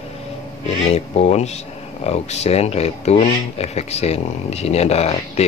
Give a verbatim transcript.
Ini pons, aux sen, return, efek sen. Di sini ada T